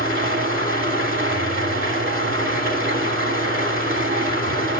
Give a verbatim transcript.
(no speech)